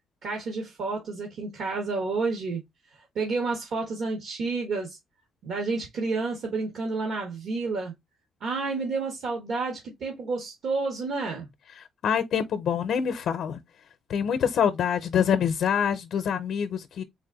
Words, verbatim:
caixa de fotos aqui em casa hoje. Peguei umas fotos antigas da gente criança brincando lá na vila. Ai, me deu uma saudade, que tempo gostoso, né? Ai, tempo bom, nem me fala. Tenho muita saudade das amizades, dos amigos que